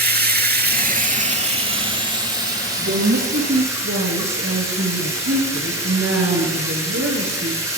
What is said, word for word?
Domestic Rights are to be treated now in the reality